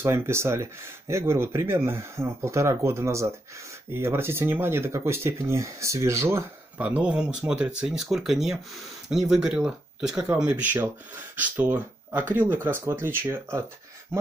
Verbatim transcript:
с вами писали. Я говорю, вот примерно полтора года назад. И обратите внимание, до какой степени свежо, по-новому смотрится, и нисколько не, не выгорело. То есть, как я вам и обещал, что акриловая краска, в отличие от